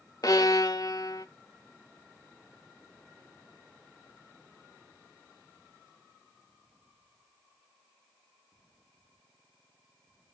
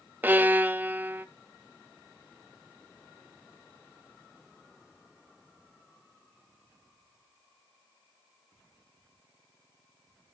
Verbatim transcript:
(no speech)